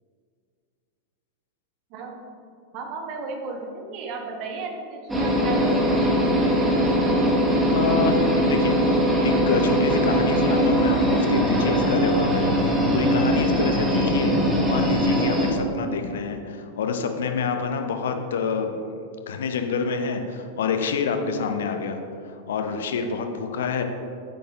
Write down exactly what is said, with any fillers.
हाँ हाँ हाँ, मैं वही बोल रही थी कि आप बताइए ऐसी चीज कोई बताइए कि मुझे। अ, देखिए, एक छोटी सी कहानी सुनाता हूँ मैं आपको, उसके पीछे इसका जवाब है। तो ये कहानी इस तरह से थी कि मान लीजिए कि आप एक सपना देख रहे हैं, और उस सपने में आप है ना बहुत अ, घने जंगल में हैं, और एक शेर आपके सामने आ गया, और शेर बहुत भूखा है।